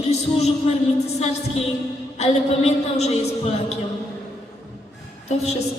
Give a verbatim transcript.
który służył w armii cesarskiej, ale pamiętał, że jest Polakiem. To wszystko.